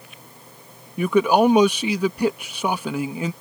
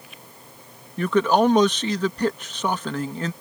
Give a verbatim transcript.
You could almost see the pitch softening in